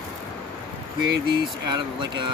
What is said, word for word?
created these out of like a